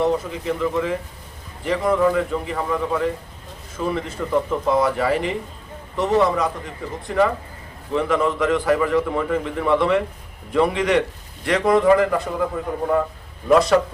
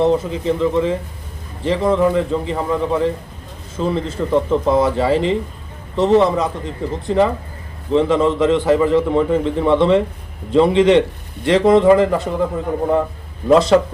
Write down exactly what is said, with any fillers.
অবশ্যকে কেন্দ্র করে যে কোনো ধরনের জঙ্গি হামলার ব্যাপারে সুনির্দিষ্ট তথ্য পাওয়া যায়নি। তবুও আমরা আত্মতৃপ্তি ভুগছি না। গোয়েন্দা নজরদারি ও সাইবার জগতে মনিটরিং বৃদ্ধির মাধ্যমে জঙ্গিদের যে কোনো ধরনের নাশকতার পরিকল্পনা নস্যাৎ